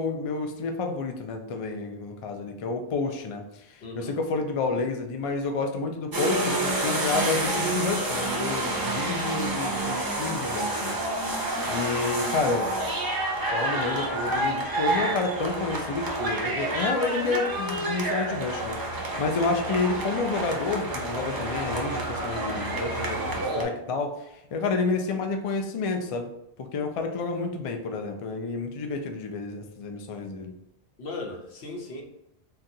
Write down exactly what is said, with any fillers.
o meu streamer favorito, né, também, no caso ali, que é o Post, né? Uhum. Eu sei que eu falei do Gaules ali, mas eu gosto muito do Post, porque eu jogava bastante do Rush, e, cara, só no meio do eu não é um cara tão conhecido, não ele que é de Infinite Rush, né? Mas eu acho que como jogador, que joga também, né, e tal, eu, cara, ele merecia mais reconhecimento, sabe? Porque é um cara que joga muito bem, por exemplo. É muito divertido de ver essas emissões dele. Mano, sim, sim.